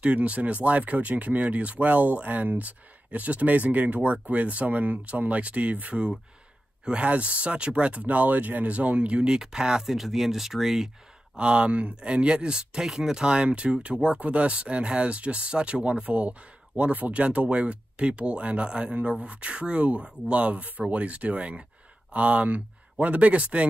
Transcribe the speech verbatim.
students in his live coaching community as well. And it's just amazing getting to work with someone, someone like Steve who, who has such a breadth of knowledge and his own unique path into the industry. Um, and yet is taking the time to, to work with us and has just such a wonderful, wonderful, gentle way with people and a, and a true love for what he's doing. Um, one of the biggest things